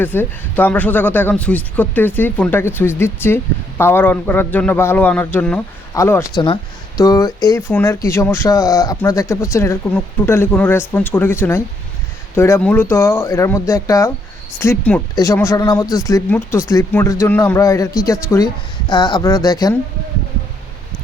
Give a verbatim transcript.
তো আমরা সোজা কথা এখন সুইচ করতেছি, ফোনটাকে সুইচ দিচ্ছি পাওয়ার অন করার জন্য বা আলো আনার জন্য, আলো আসছে না। তো এই ফোনের কী সমস্যা আপনারা দেখতে পাচ্ছেন, এটার কোনো টোটালি কোনো রেসপন্স কোনো কিছু নাই। তো এটা মূলত এটার মধ্যে একটা স্লিপ মোড, এই সমস্যাটার নাম হচ্ছে স্লিপ মোড। তো স্লিপ মোডের জন্য আমরা এটার কী কাজ করি আপনারা দেখেন।